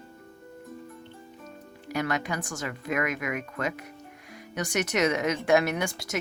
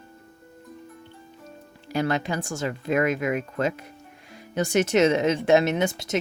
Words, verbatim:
And my pencils are very, very quick. You'll see too, that, I mean, this particular